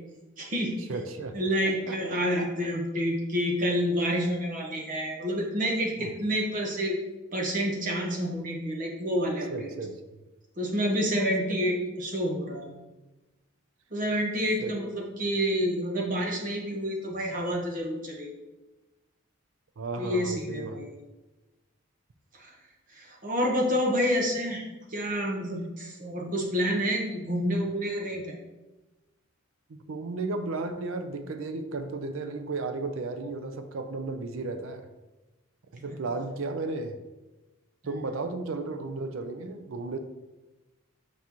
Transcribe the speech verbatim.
कि अच्छा, लाइक आ जाते हैं अपडेट कि कल बारिश होने वाली है, मतलब इतने इत, इतने परसे परसेंट चांस है होने के, लाइक वो वाले अच्छा, अच्छा, अपडेट्स। अच्छा। तो उसमें अभी सेवेंटी एट शो हो रहा है। तो सेवेंटी एट का सही है। मतलब कि अगर बारिश नहीं भी हुई तो भाई हवा तो जरूर चलेगी। हाँ, तो हाँ, ये हाँ, सीन सही है बात। भाई। और बताओ भाई, ऐसे क्या मतलब, और कुछ प्लान है घूमने वूमने का कहीं पे? घूमने का प्लान यार, दिक्कत ये है कि कर तो देते हैं लेकिन कोई आने को तैयार ही नहीं होता, सबका अपना अपना बिजी रहता है। ऐसे प्लान किया मैंने। तुम बताओ, तुम चल रहे हो घूमने तो चलेंगे घूमने।